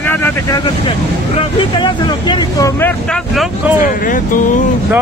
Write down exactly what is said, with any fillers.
Nada, te quedas así. Rosita ya se lo quiere comer, estás loco. ¿Seré tú? No.